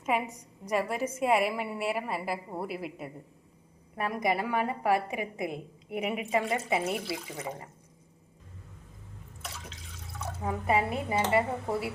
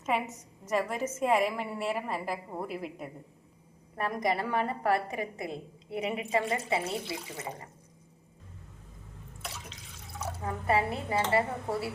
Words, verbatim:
Friends, ஜவ்வரிசி அரை மணி நேரம் நன்றாக ஊறிவிட்டது. நாம் கனமான பாத்திரத்தில் இரண்டு டம்ளர் தண்ணீர் விட்டு விடலாம். நாம் தண்ணீர் நன்றாக கொதி